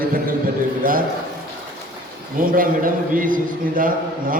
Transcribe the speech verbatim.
பெற்றிருக்கிறார். மூன்றாம் இடம் வி சுஸ்மிதா.